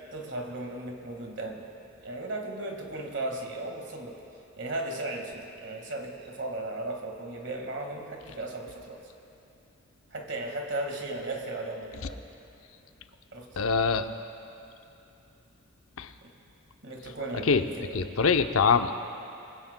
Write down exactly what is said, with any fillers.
تظهر لهم انك موجود دائما يعني، ولكن دون تكون قاسيه او تصلك يعني. هذا يساعد يعني يساعدك الحفاظ على علاقه قويه معهم حتى في اصعب الفترات، حتى يعني حتى هذا الشيء يعني ياثر عليهم. عرفت؟ أه انك تكون اكيد اكيد طريقه تعامل